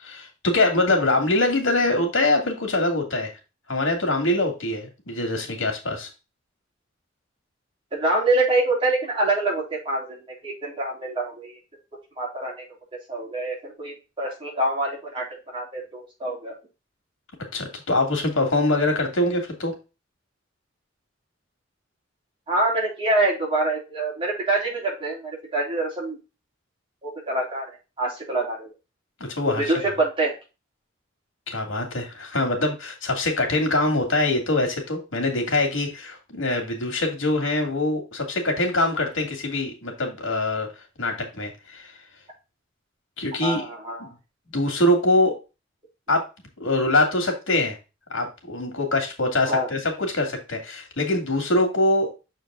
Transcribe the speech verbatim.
तो क्या मतलब रामलीला की तरह होता है या फिर कुछ अलग होता है? हमारे यहाँ तो रामलीला होती है विजयदशमी के आसपास। रामलीला टाइप होता है लेकिन अलग अलग होते हैं पांच दिन में, कि एक दिन का रामलीला हो गई, एक दिन कुछ माता रानी का कुछ ऐसा हो गया, या फिर कोई पर्सनल गांव वाले कोई नाटक बनाते हैं तो उसका हो गया। अच्छा अच्छा, तो आप उसमें परफॉर्म वगैरह करते होंगे फिर तो। हाँ मैंने किया है एक दोबारा, मेरे पिताजी भी करते हैं, मेरे पिताजी दरअसल वो भी कलाकार है, हास्य कलाकार है, अच्छा वो विदूषक बनते हैं। क्या बात है। हाँ मतलब सबसे कठिन काम होता है ये तो, वैसे तो मैंने देखा है कि अ, विदूषक जो हैं वो सबसे कठिन काम करते हैं किसी भी मतलब अ, नाटक में, क्योंकि हाँ हाँ हाँ। दूसरों को आप रुला तो सकते हैं, आप उनको कष्ट पहुंचा सकते हाँ हैं, सब कुछ कर सकते हैं, लेकिन दूसरों को